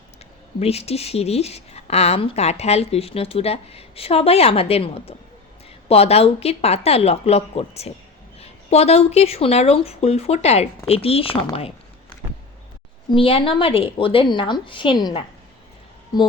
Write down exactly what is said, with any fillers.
বৃষ্টি, শিরীষ, আম, কাঁঠাল, কৃষ্ণচূড়া সবাই আমাদের মতো। পদাউকের পাতা লকলক করছে। পদাউকে সোনারং ফুল ফোটার এটিই সময়। মিয়ানমারে ওদের নাম সেন্না।